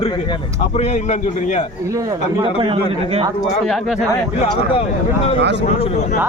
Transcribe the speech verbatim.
அப்புறம் ஏன் இல்லன்னு சொல்றீங்க?